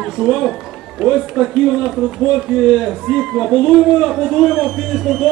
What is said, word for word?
Ось такі у нас розборки. Всіх аплодуємо, аплодуємо, фініш.